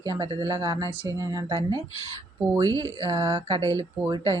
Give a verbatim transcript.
ക്കാൻ പറ്റത്തില്ല. കാരണം വെച്ച് കഴിഞ്ഞാൽ ഞാൻ തന്നെ പോയി കടയിൽ പോയിട്ട്